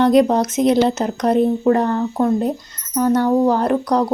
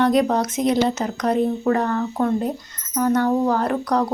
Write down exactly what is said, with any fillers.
ಹಾಗೆ ಬಾಕ್ಸಿಗೆಲ್ಲ ತರಕಾರಿ ಕೂಡ ಹಾಕೊಂಡೆ ನಾವು ವಾರಕ್ಕಾಗೋ